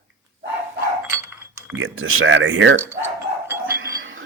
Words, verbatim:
Get this out of here.